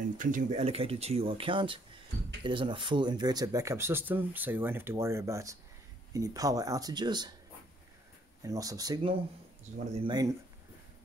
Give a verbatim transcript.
and printing will be allocated to your account. It is on a full inverter backup system, so you won't have to worry about any power outages and loss of signal. This is one of the main